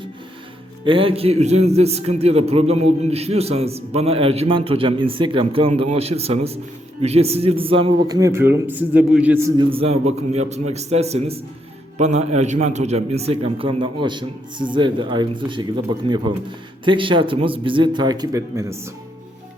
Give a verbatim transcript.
Eğer ki üzerinizde sıkıntı ya da problem olduğunu düşünüyorsanız bana Ercüment Hocam Instagram kanalından ulaşırsanız ücretsiz yıldızlama bakımı yapıyorum. Siz de bu ücretsiz yıldızlama bakımını yaptırmak isterseniz bana Ercüment Hocam Instagram kanalından ulaşın. Sizlere de ayrıntılı şekilde bakım yapalım. Tek şartımız bizi takip etmeniz.